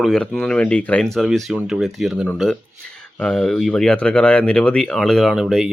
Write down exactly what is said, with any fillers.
ഉയർത്തുന്നതിന് വേണ്ടി crime service unit ഇവിടെ എത്തിച്ചേർന്നിട്ടുണ്ട്. ഈ വഴിയാത്രക്കാരായ നിരവധി ആളുകളാണ് ഇവിടെ